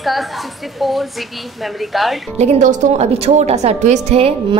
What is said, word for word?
का sixty four G B memory card. लेकिन दोस्तों अभी छोटा सा ट्विस्ट है।